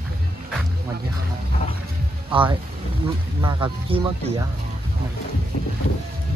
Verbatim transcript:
สวัสดีครับอ่ามากับพี่เมื่อกี้อ่ะ